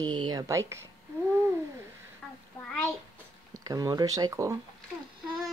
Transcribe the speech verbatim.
A bike? Ooh, a bike. Like a motorcycle?